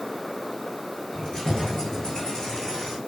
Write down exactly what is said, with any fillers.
(no speech)